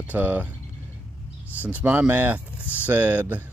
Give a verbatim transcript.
But, uh, since my math said